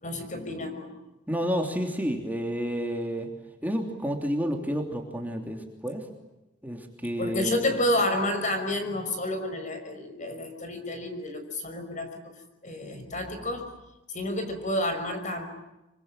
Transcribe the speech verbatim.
No sé qué opina. No, no, sí, sí. Eh, eso, como te digo, lo quiero proponer después. Es Porque yo te que, puedo armar también, no solo con el, el- el storytelling de lo que son los gráficos eh, estáticos, sino que te puedo armar también